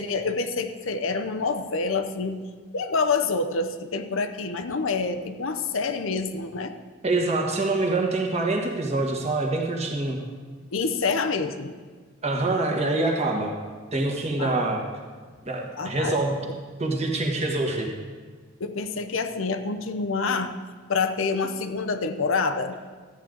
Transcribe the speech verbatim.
Eu pensei que era uma novela, assim, igual as outras que tem por aqui, mas não é, é tipo uma série mesmo, né? Exato, se eu não me engano, tem quarenta episódios só, é bem curtinho. E encerra mesmo. Aham, e aí acaba. Tem o fim da. da ah, resolve tudo que tinha que resolver. Eu pensei que assim ia continuar para ter uma segunda temporada.